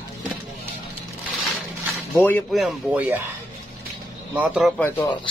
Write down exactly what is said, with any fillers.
Boya po yan, boya. Mga tropa, ito,